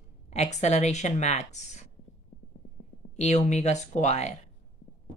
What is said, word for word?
acceleration max, a omega square,